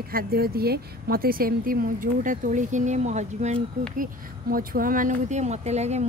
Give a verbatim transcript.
खाद्य दिए मत सेमती जोटा तोलिकी निए मो हजबैंड को कि मो छुआ मान दिए मत लगे